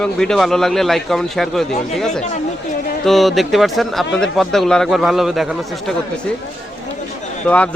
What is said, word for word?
এবং ভিডিও ভালো লাগলে লাইক কমেন্ট শেয়ার করে দিবেন, ঠিক আছে? তো দেখতে পাচ্ছেন আপনাদের পর্দাগুলো আরেকবার ভালোভাবে দেখানোর চেষ্টা করতেছি। তো আর